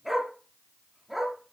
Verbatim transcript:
(no speech)